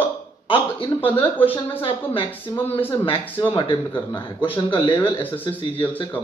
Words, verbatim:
अब इन पंद्रह क्वेश्चन में से आपको मैक्सिमम में से मैक्सिमम अटेम्प्ट करना है। क्वेश्चन का लेवल एसएससी सीजीएल से कम